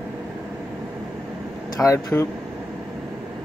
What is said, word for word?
Tired poop?